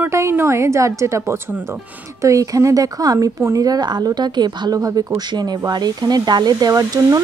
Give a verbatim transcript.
কোনোটাই নয়, যার যেটা পছন্দ। তো এখানে দেখো আমি পনির আর আলুটাকে ভালোভাবে কষিয়ে নেব। আর এখানে ডালে দেওয়ার জন্য